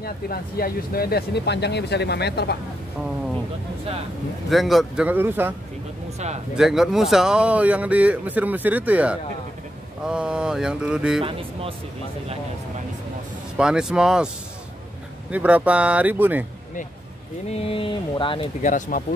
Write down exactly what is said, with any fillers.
Tillandsia Yusnoides ini panjangnya bisa lima meter, Pak. Oh. Jenggot Musa. Jenggot, jenggot Musa. Jenggot Musa. Jenggot Musa. Oh, yang di Mesir-Mesir itu ya? Iya. Oh, yang dulu di Spanish moss istilahnya, Spanish moss. Spanish moss. Ini berapa ribu nih? Nih, ini murah nih tiga ratus lima puluh.